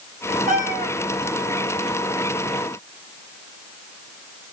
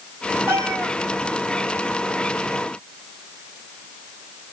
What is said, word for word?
(no speech)